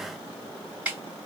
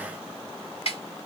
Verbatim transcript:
(no speech)